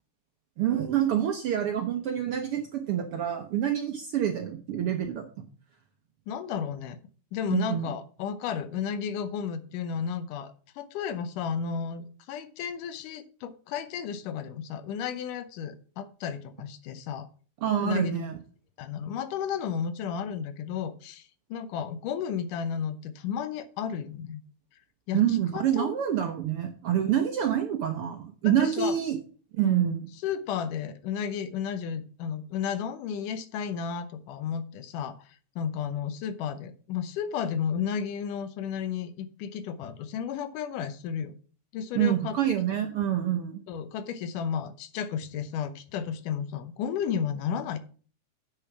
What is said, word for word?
うん、なんかもしあれがほんとにうなぎで作ってんだったら、うなぎに失礼だよっていうレベルだった。なんだろうね。でもなんか、うん。わかる。うなぎがゴムっていうのはなんか、例えばさ、あの、回転寿司と、回転寿司とかでもさ、うなぎのやつあったりとかしてさ、ああ、あうなぎのみるね。たいなの。まともなのももちろんあるんだけど、なんか、ゴムみたいなのってたまにあるよね。焼きうん。あれ何方なんだろうね。あれうなぎじゃないのかな、うなだってさ、ぎ、うん。スーパーでうなぎ、うな重、あの、うな丼に家したいなとか思ってさ、なんかあの、スーパーで、まあ、スーパーでもうなぎのそれなりにいっぴきとかだとせんごひゃくえんぐらいするよ。で、それをうん、買ってきて、高いよね。うんうん。そう買ってきてさ、まあ、ちっちゃくしてさ、切ったとしてもさ、ゴムにはならない。